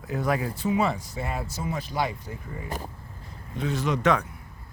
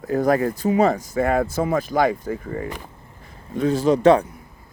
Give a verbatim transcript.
It was like in two months, they had so much life they created. Look at this little duck.